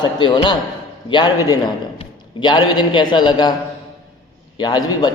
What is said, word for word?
सकते हो ना। ग्यारहवें दिन आ जाओ। ग्यारहवें दिन कैसा लगा? ये आज भी